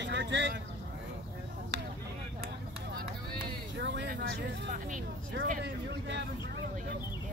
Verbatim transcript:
Zero in right here. I mean, zero in. You and Gavin.